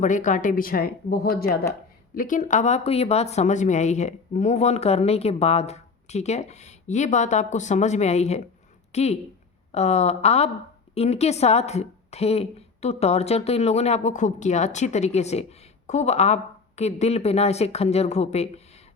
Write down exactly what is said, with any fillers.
बड़े कांटे बिछाए बहुत ज़्यादा, लेकिन अब आपको ये बात समझ में आई है मूव ऑन करने के बाद, ठीक है, ये बात आपको समझ में आई है कि आप इनके साथ थे तो टॉर्चर तो इन लोगों ने आपको खूब किया, अच्छी तरीके से खूब आपके दिल पे ना ऐसे खंजर घोंपे,